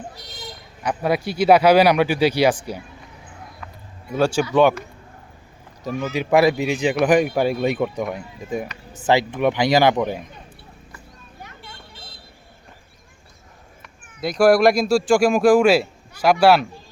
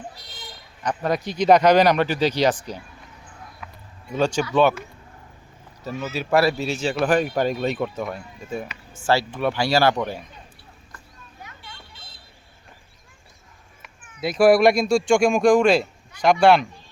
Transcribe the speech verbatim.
আপনারা কি কি দেখাবেন আমরা একটু দেখি আজকে। এগুলো হচ্ছে ব্লক, নদীর পাড়ে ব্রিজে এগুলো হয়, ওই পাড়ে এগুলোই করতে হয় যাতে সাইডগুলো ভাঙা না পড়ে। দেখো এগুলা কিন্তু চোখে মুখে উড়ে, সাবধান।